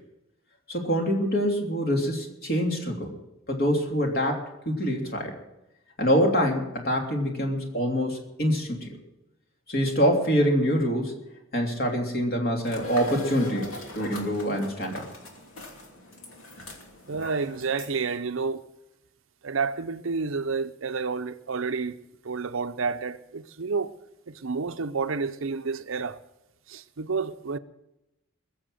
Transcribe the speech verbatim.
So contributors who resist change struggle, but those who adapt quickly thrive. And over time, adapting becomes almost instinctive. So you stop fearing new rules and starting seeing them as an opportunity to improve and stand out. Yeah, exactly. And you know, adaptability is, as I as I already already told about that, that it's you know it's most important skill in this era, because when